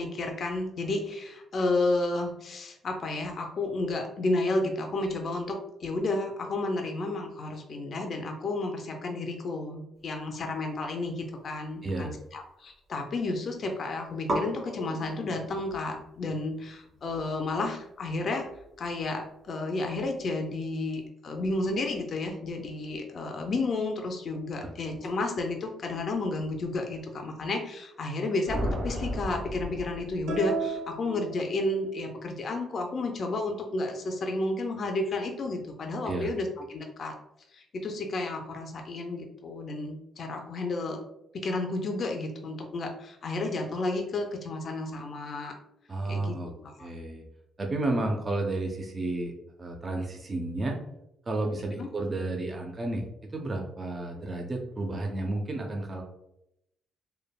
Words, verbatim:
pikirkan. Jadi, eee, apa ya, aku enggak denial gitu, aku mencoba untuk, ya udah aku menerima memang aku harus pindah dan aku mempersiapkan diriku yang secara mental ini gitu kan, akan Iya. siap. Tapi justru setiap kali aku pikirin tuh kecemasan itu datang, Kak, dan, eee, malah akhirnya kayak, eee, ya akhirnya jadi, eee, bingung sendiri gitu ya, jadi, eee, bingung terus juga ya cemas dan itu kadang-kadang mengganggu juga gitu, Kak. Makanya akhirnya biasanya aku tepis nih, Kak, pikiran-pikiran itu. Ya udah aku ngerjain ya pekerjaanku, aku mencoba untuk nggak sesering mungkin menghadirkan itu gitu, padahal waktunya Iya. udah semakin dekat. Itu sih, Kak, yang aku rasain gitu dan cara aku handle pikiranku juga gitu untuk nggak akhirnya jatuh lagi ke kecemasan yang sama, kayak Oh, gitu, Kak. oke. Tapi memang kalau dari sisi, eee, transisinya, kalau bisa Mhm. diukur dari angka nih, itu berapa derajat perubahannya mungkin akan kal